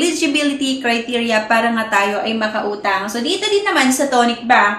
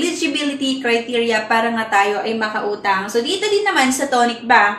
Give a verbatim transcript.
eligibility criteria para nga tayo ay makautang. So, dito din naman sa Tonic Bank,